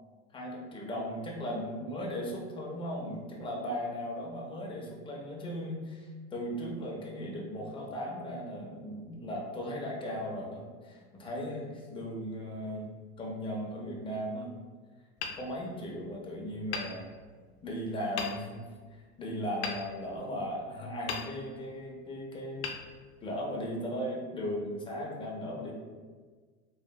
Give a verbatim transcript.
hai chục triệu đồng chắc là mới đề xuất thôi đúng không? Chắc là bà nào đó bà mới đề xuất lên nữa chứ từ trước là cái nghị định một sáu tám ra là, là tôi thấy đã cao rồi đó. Thấy lương ờ, công nhân ở Việt Nam á, có mấy triệu mà tự nhiên là đi làm đi làm mà lỡ mà ai cái cái cái cái lỡ mà đi tới đường xá Việt Nam lỡ mà đi